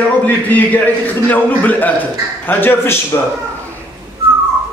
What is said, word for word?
يعرف لي بي قاعد يخدم لهم بالآثر حاجة في الشباب.